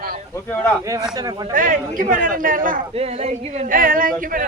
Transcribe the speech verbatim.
ஓகேடா. ஏய் வச்சன கொண்டே. ஏய் இங்க பாருடா எல்லாம். ஏய் எல்லாம் இங்க வேண்டா. ஏய் எல்லாம் இங்க